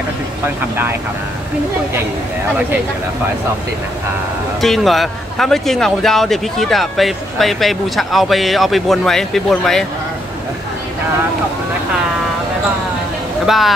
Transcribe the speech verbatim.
ก็คือต้องทำได้ครับเก่งอยู่แล้วเราเก่งอยู่แล้วขอให้สอบติดนะครับจริงเหรอถ้าไม่จริงอ่ะผมจะเอาเด็กพี่คิดอ่ะไปไปไปบูชาเอาไปเอาไปบนไว้ไปบนไว้ขอบคุณนะครับบ๊ายบายบ๊ายบาย